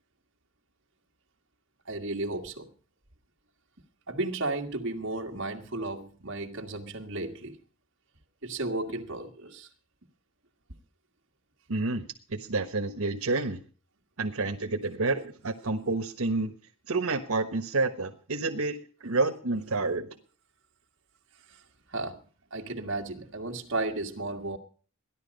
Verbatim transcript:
I really hope so. I've been trying to be more mindful of my consumption lately. It's a work in progress. Mm, it's definitely a journey. I'm trying to get better at composting through my apartment setup. It's a bit rudimentary. Ha, I can imagine. I once tried a small warm